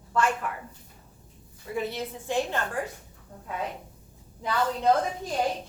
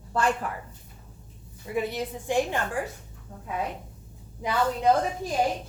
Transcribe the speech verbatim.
bicarb. We're going to use the same numbers, okay? Now we know the pH.